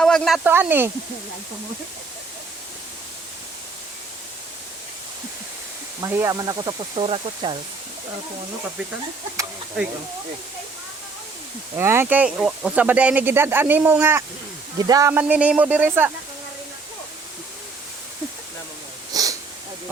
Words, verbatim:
Tawag na to ani. Mahiya man ako sa postura ko, Charles. Ah, kung ano, kapitan? Ay, eh, kay usa ba day ni gidad ani mo nga. Gidaman mi nimo diri sa